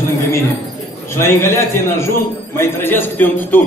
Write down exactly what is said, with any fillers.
lângă mine. Și la ingalat în ajun mai trăgesc câte un tutun.